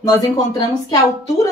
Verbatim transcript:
nós encontramos que a altura